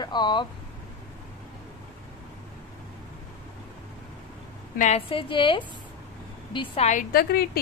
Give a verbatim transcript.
of messages beside the greeting.